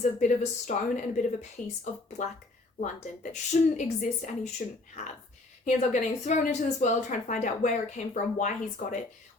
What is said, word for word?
a bit of a stone and a bit of a piece of black London that shouldn't exist and he shouldn't have. He ends up getting thrown into this world, trying to find out where it came from, why he's got it,